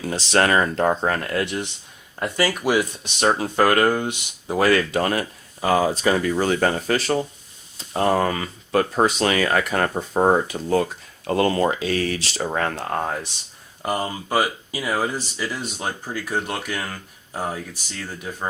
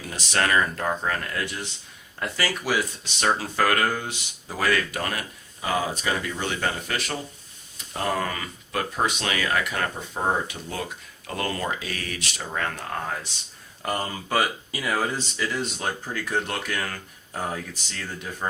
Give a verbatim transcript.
in the center and dark around the edges. I think with certain photos, the way they've done it, uh, it's going to be really beneficial. Um, but personally, I kind of prefer it to look a little more aged around the eyes. Um, but you know, it is it is like pretty good looking. Uh, you can see the different